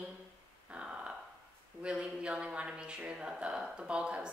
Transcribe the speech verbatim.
Uh, really, we only want to make sure that the, the bulkhead